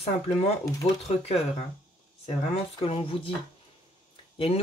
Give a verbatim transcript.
simplement votre cœur. Hein. C'est vraiment ce que l'on vous dit. Il y a une